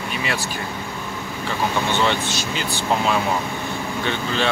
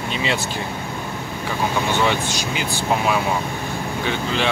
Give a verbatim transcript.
немецкий, как он там называется, Шмидц, по-моему. Говорит, бля,